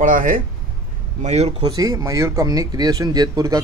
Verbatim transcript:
पड़ा है। मयूर खुशी, मयूर कंपनी क्रिएशन जैतपुर का